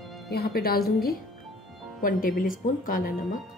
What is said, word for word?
यहाँ पे डाल दूंगी वन टेबल स्पून काला नमक।